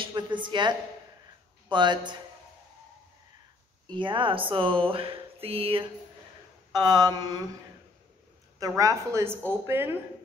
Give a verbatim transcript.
with this yet, but yeah, so the um, the raffle is open.